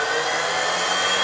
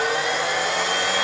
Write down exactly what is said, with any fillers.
(no speech)